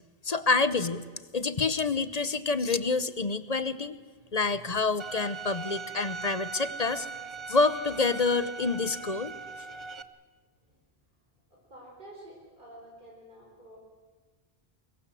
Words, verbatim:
So I believe education literacy can reduce inequality, like how can public and private sectors work together in this goal? A partnership uh, can uh, pro-